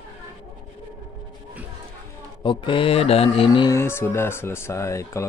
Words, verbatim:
Oke, dan ini sudah selesai. Kalau